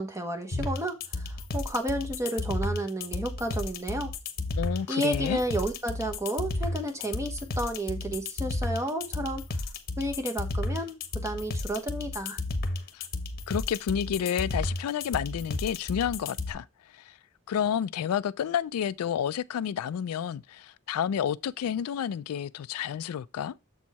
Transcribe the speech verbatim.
대화를 쉬거나 뭐 가벼운 주제로 전환하는 게 효과적인데요. 어, 이 그래? 얘기는 여기까지 하고 최근에 재미있었던 일들이 있으셨어요?처럼 분위기를 바꾸면 부담이 줄어듭니다. 그렇게 분위기를 다시 편하게 만드는 게 중요한 것 같아. 그럼 대화가 끝난 뒤에도 어색함이 남으면 다음에 어떻게 행동하는 게 더 자연스러울까?